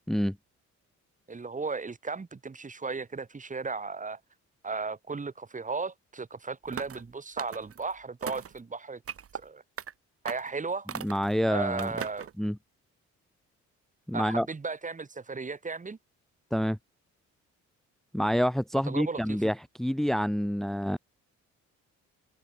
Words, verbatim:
إمم. اللي هو الكامب تمشي شوية كده في شارع آآ كُلّه كافيهات، الكافيهات كُلّها بتبُص على البحر، تقعد في البحر ت حياة حلوة. معايا آآ إمم. آآ معايا حبّيت بقى تعمل سفريات اعمل. تمام. معايا واحد صاحبي فتجربة كان لطيفة. بيحكي لي عن